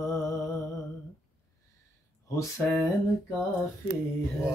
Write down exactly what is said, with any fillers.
हुसैन काफी है।